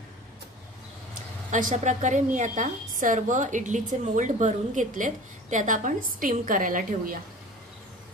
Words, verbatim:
अशा प्रकारे मी आता सर्व इडलीचे मोल्ड भरून घेतलेत, ते आता आपण स्टीम करायला ठेवूया।